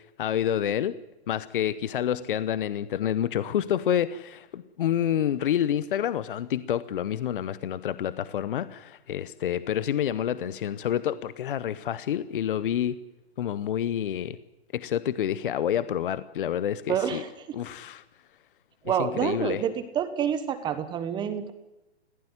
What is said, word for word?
ha oído de él, más que quizá los que andan en internet mucho. Justo fue un reel de Instagram, o sea, un TikTok, lo mismo, nada más que en otra plataforma, este, pero sí me llamó la atención, sobre todo porque era re fácil y lo vi como muy exótico y dije, ah, voy a probar, y la verdad es que sí, uf, es Wow, déjame, de increíble. TikTok que yo he sacado, que a mí me encanta.